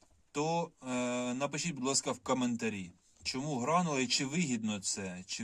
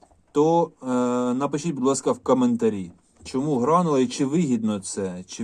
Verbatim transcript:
то е, напишіть, будь ласка, в коментарі, чому гранула і чи вигідно це, чи